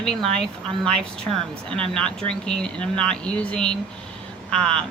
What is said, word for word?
living life on life's terms, and I'm not drinking, and I'm not using um,